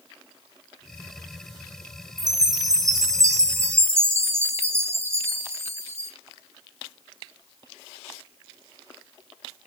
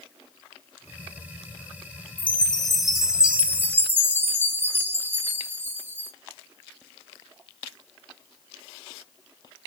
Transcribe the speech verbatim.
(no speech)